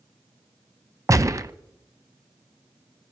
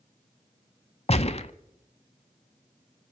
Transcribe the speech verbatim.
(no speech)